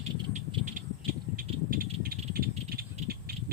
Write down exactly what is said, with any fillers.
(no speech)